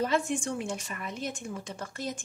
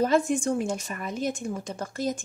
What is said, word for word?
يعزز من الفعالية المتبقية